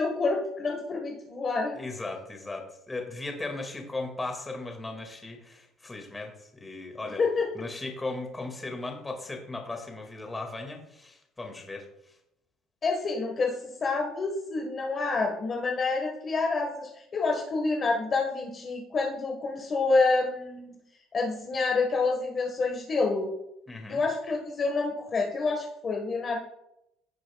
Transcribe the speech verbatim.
o corpo que não te permite voar. Exato, exato. Eh, devia ter nascido como pássaro, mas não nasci, felizmente. E olha, nasci como, como ser humano, pode ser que na próxima vida lá venha. Vamos ver. É assim, nunca se sabe se não há uma maneira de criar asas. Eu acho que o Leonardo da Vinci, quando começou a, hum, a desenhar aquelas invenções dele, eu Uhum. acho que estou a dizer o nome correto, eu acho que foi Leonardo.